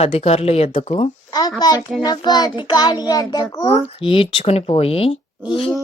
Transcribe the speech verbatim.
అధికారుల యొద్దకు ఈడ్చుకుని పోయి